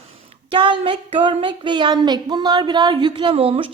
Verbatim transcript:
Gelmek, görmek ve yenmek. Bunlar birer yüklem olmuş.